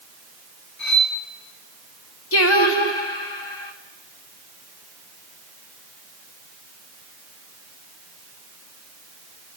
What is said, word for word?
(no speech)